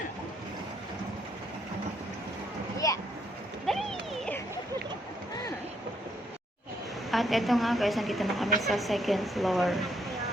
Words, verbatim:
Yeah. Dali! At ito nga guys, nandito na kami sa second floor.